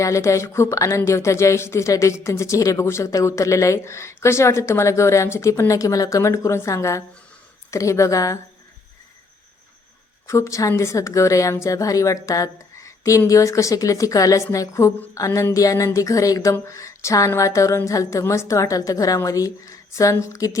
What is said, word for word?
आले त्या खूप आनंदी होत्या. ज्या दिवशी तिसऱ्या दिवशी त्यांचे चेहरे बघू शकता उतरलेले आहेत. कसे वाटतात तुम्हाला गौऱ्या आमच्या ते पण नक्की मला कमेंट करून सांगा. तर हे बघा खूप छान दिसत गौऱ्या आमच्या, भारी वाटतात. तीन दिवस कसे केले ते कळलंच नाही. खूप आनंदी आनंदी घर एकदम छान वातावरण झालं, मस्त वाटालं तर घरामध्ये. सण किती